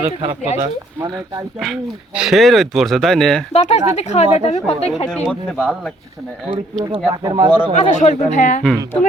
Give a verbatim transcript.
খারাপ কথা মানে কালকে আমি সেই রোদ পড়ছে তাই না বাতাস যদি খাওয়া যায় আমি কতই খাইতে মধ্যে ভালো লাগছে না পুরো পুরো জাকের মাঝে আচ্ছা সরবে ভাইয়া তুমি